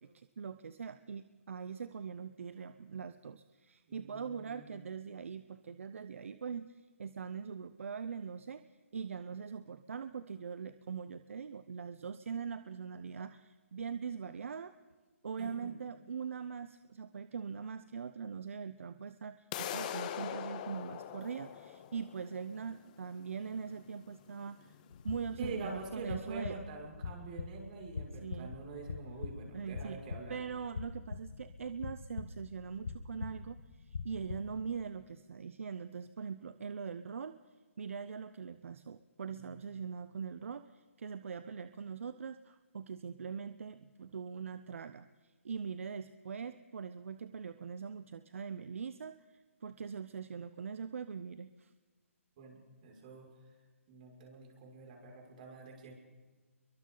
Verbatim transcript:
lo que sea, y ahí se cogieron tirria las dos. Y puedo jurar que es desde ahí, porque ellas desde ahí pues estaban en su grupo de baile, no sé, y ya no se soportaron, porque yo, como yo te digo, las dos tienen la personalidad bien disvariada. Obviamente una más, o sea, puede que una más que otra, no sé, Beltrán puede estar como más corrida, y pues Edna también en ese tiempo estaba muy obsesionada. Sí, digamos que no puede notar un cambio en Edna, y en Beltrán sí. Uno dice como, uy, bueno, eh, deja sí. de que hablar. Pero lo que pasa es que Edna se obsesiona mucho con algo, y ella no mide lo que está diciendo. Entonces, por ejemplo, en lo del rol, mira ella lo que le pasó por estar obsesionada con el rol, que se podía pelear con nosotras, o que simplemente tuvo una traga. Y mire después, por eso fue que peleó con esa muchacha de Melissa, porque se obsesionó con ese juego, y mire. Bueno, eso no tengo ni coño de la perra puta madre quién.